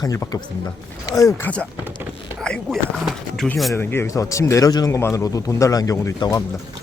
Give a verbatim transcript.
한 일밖에 없습니다. 아유 가자. 아이고야. 조심해야 되는 게 여기서 짐 내려주는 것만으로도 돈 달라는 경우도 있다고 합니다.